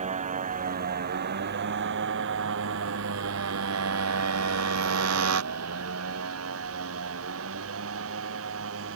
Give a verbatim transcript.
(no speech)